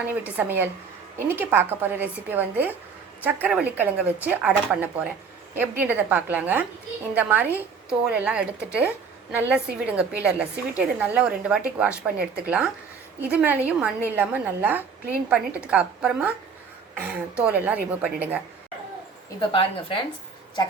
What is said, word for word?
வீட்டு சமையல் இன்றைக்கி பார்க்க போகிற ரெசிபி வந்து சக்கரவள்ளி கிழங்கு வச்சு அடை பண்ண போகிறேன். எப்படின்றத பார்க்கலாங்க. இந்த மாதிரி தோல் எல்லாம் எடுத்துகிட்டு நல்லா சிவிடுங்க. பீலரில் சிவிட்டு இது நல்லா ஒரு ரெண்டு வாட்டிக்கு வாஷ் பண்ணி எடுத்துக்கலாம். இது மேலேயும் மண் இல்லாமல் நல்லா க்ளீன் பண்ணிட்டு இதுக்கு அப்புறமா தோல் எல்லாம் ரிமூவ் பண்ணிவிடுங்க. இப்போ பாருங்கள் ஃப்ரெண்ட்ஸ், சக்க